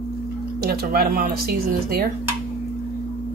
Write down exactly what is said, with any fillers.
You got the right amount of seasonings there.